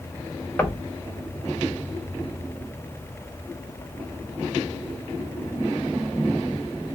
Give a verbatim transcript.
(no speech)